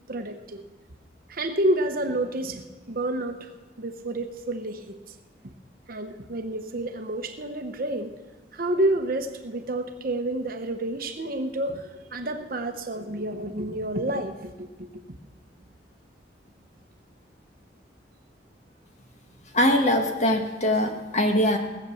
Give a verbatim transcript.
productive, helping us uh, notice burnout before it fully hits. And when you feel emotionally drained, how do you rest without carrying the irritation into other parts of your, your life? I love that uh, idea